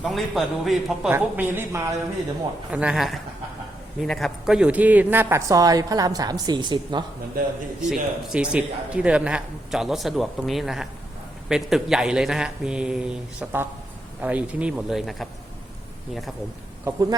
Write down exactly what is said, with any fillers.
ต้องรีบเปิดดูพี่พอเปิดปุ๊บมีรีบมาเลยพี่เดี๋ยวหมดนะฮะนี่นะครับก็อยู่ที่หน้าปากซอยพระรามสามสี่สิบเนาะเหมือนเดิมที่เดิมสี่สิบที่เดิมนะฮะจอดรถสะดวกตรงนี้นะฮะเป็นตึกใหญ่เลยนะฮะมีสต็อกอะไรอยู่ที่นี่หมดเลยนะครับนี่นะครับผมขอบคุณมาก